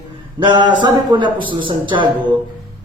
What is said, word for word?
Na sabi po na Apostol Santiago,